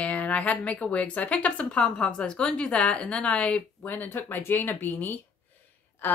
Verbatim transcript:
and I had to make a wig. So I picked up some pom-poms. I was going to do that. And then I went and took my Jaina beanie